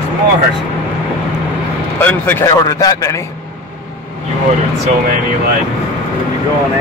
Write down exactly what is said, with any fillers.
Smart. I didn't think I ordered that many. You ordered so many, like... When you go on